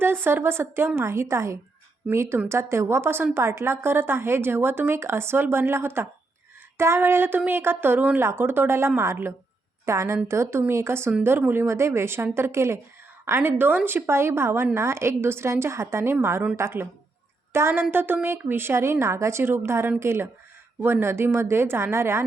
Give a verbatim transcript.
तर सर्व सत्य माहीत आहे. मी तुमचा तेव्हापासून पाठलाग करत आहे जेव्हा तुम्ही एक अस्वल बनला होता. त्यावेळेला तुम्ही एका तरुण लाकूड तोडाला मारलं. त्यानंतर तुम्ही एका सुंदर मुलीमध्ये वेषांतर केले आणि दोन शिपाई भावांना एक दुसऱ्यांच्या हाताने मारून टाकलं. त्यानंतर तुम्ही एक विषारी नागाचे रूप धारण केलं व नदीमध्ये जाणाऱ्या